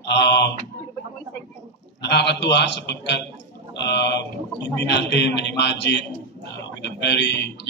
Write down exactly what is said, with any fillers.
Um, nakakatuwa sapagkat uh, hindi natin na-imagine uh, with a very